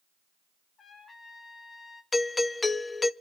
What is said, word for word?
(no speech)